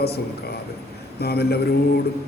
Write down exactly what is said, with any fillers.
കാലം നാം എല്ലാവരോടും